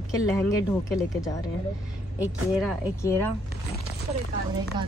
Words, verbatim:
के लहंगे ढो के लेके जा रहे हैं। एक ये रहा, एक ये रहा और एक आधा